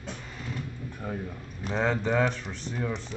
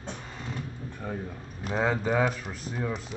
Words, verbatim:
I'll tell you, mad dash for C R seven.